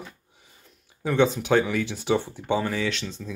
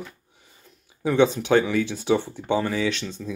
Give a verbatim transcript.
Then we've got some Titan Legion stuff with the Abominations and things